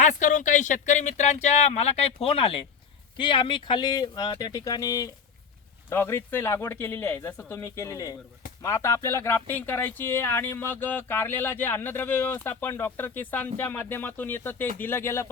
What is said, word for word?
खास करून काही शेतकरी मित्रांच्या मला काही फोन आले की आम्ही खाली त्या ठिकाणी डॉगरीजची लागवड केलेली आहे जसं तुम्ही केलेली आहे, मग आता आपल्याला ग्राफ्टिंग करायची आहे आणि मग कारलेला जे अन्नद्रव्य व्यवस्थापन डॉक्टर किसानच्या माध्यमातून येतं ते दिलं गेलं